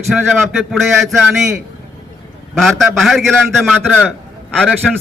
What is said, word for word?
आरक्षणाच्या बाबतीत पुढे यायचं आणि भारताबाहेर गेल्यानंतर मात्र आरक्षण